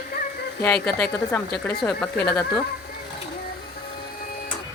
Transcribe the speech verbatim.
हे ऐकत ऐकतच आमच्याकडे स्वयंपाक केला जातो.